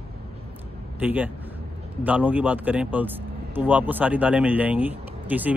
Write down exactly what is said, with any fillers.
ठीक है। दालों की बात करें पल्स, तो वो आपको सारी दालें मिल जाएंगी किसी